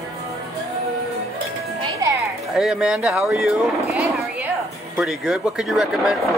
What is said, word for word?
Hey there. Hey Amanda, how are you? Good, how are you? Pretty good. What could you recommend for